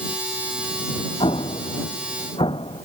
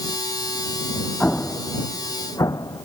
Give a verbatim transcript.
(no speech)